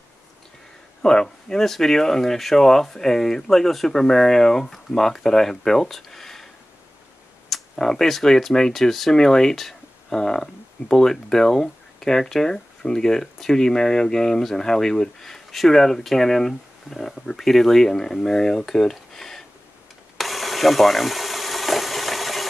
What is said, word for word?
Hello, in this video I'm going to show off a Lego Super Mario MOC that I have built. Uh, basically it's made to simulate uh, Bullet Bill character from the two D Mario games and how he would shoot out of the cannon uh, repeatedly and, and Mario could jump on him.